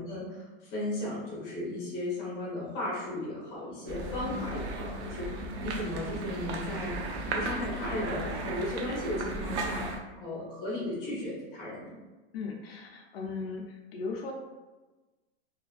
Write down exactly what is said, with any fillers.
的分享，就是一些相关的话术也好，一些方法也好，就是你怎么就是能在不伤害他人、保护一些关系的情况下，呃，合理地拒绝他人呢？嗯，嗯，比如说